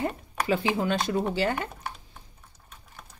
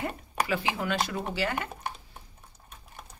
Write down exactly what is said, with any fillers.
Fluffy होना शुरू हो गया है।